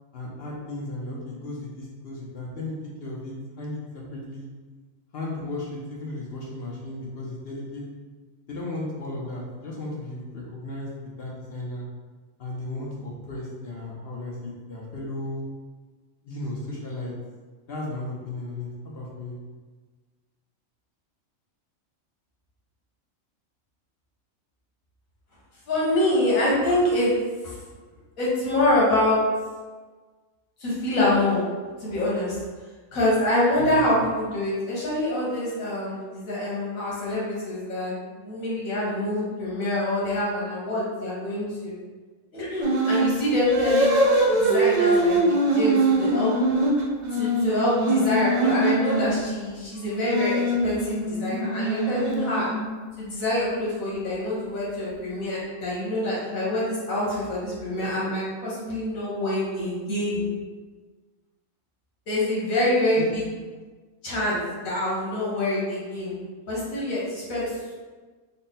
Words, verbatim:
and add things and okay, it goes with this, it goes with that. Let me take care of it, hang it separately, hand wash it, even if it's washing machine because it's delicate. They don't want all of that. They just want to be recognized with that designer and they want to oppress their, how would I say it, their fellow, you know, socialites. That's my own opinion on it. How about for you? For me, I think it's it's more about to feel at home, to be honest. Cause I wonder how people do it, especially all these um, these, um our celebrities that maybe they have a movie premiere or they have an award they are going to, and you see them telling designers like Nick James to help to, to help design. And I know that she she's a very very expensive designer, and you're telling her to design your clothes for you that you want to wear to a premiere. That you know that if I wear this outfit for this premiere, I might possibly not wear it again. There's a very very big chance that I will not wear it again. But still, you expect